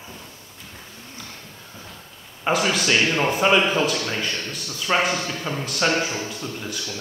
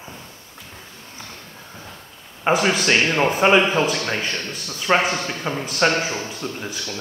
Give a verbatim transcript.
As we've seen in our fellow Celtic nations, the threat is becoming central to the political